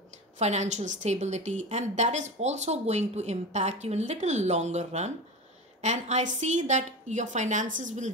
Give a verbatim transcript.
financial stability, and that is also going to impact you in a little longer run. And I see that your finances will